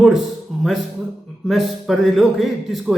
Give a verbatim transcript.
boards mess mess పరిధిలోకి తీసుకు